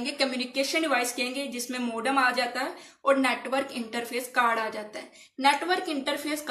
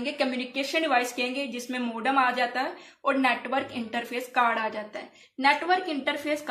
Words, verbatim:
Communication device कहेंगे जिसमें modem आ जाता है और नेटवर्क इंटरफेस कार्ड आ जाता है। Network interface